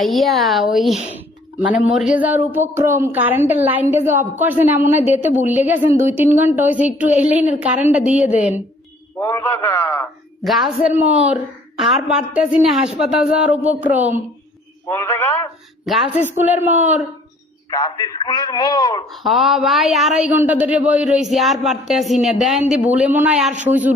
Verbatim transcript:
ইয়া ওই মানে মরে যাওয়ার উপক্রম, কারেন্টের লাইনটা যে অফ করছেন এমন হয় দিতে ভুলে গেছেন, দুই তিন ঘন্টা হয়েছে, একটু এই লাইনের কারেন্টটা দিয়ে দেন। গাছের মোর আর পারতেছি না, হাসপাতাল যাওয়ার উপক্রম। গার্লস স্কুলের মোড়। হ ভাই, আড়াই ঘন্টা ধরে বই রয়েছি, আর পারতে আসি না, দেন দি ভুলে মনে হয় আর শুই